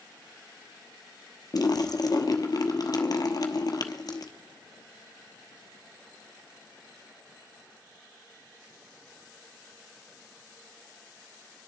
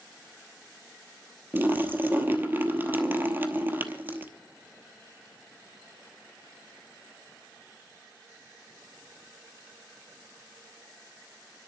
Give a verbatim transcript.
(no speech)